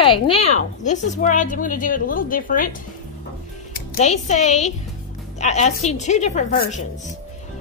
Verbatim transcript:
Okay, now, this is where I'm going to do it a little different. They say, I've seen two different versions.